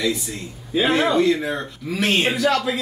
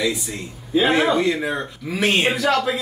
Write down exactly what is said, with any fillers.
A C. Yeah, we, we in there men.